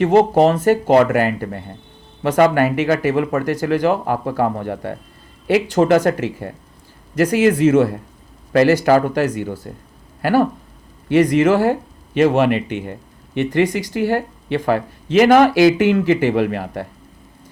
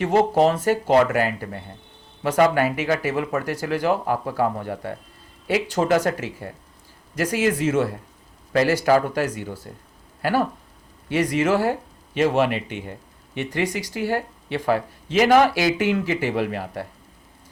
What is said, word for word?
कि वो कौन से क्वाड्रेंट में है। बस आप नाइन्टी का टेबल पढ़ते चले जाओ, आपका काम हो जाता है। एक छोटा सा ट्रिक है, जैसे ये ज़ीरो है, पहले स्टार्ट होता है ज़ीरो से, है ना। ये ज़ीरो है, ये वन एट्टी है, ये थ्री सिक्सटी है, ये फाइव, ये ना एटीन की टेबल में आता है।